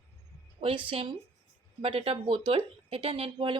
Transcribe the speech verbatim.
ওই same, but এটা বোতল। এটা নেট ভলিউম